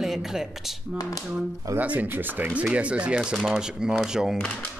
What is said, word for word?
it clicked. Mahjong. Oh, that's interesting. So yes, yes, a mahjong